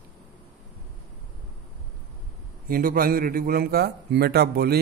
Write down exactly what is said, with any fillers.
endoplasmic reticulum का metabolism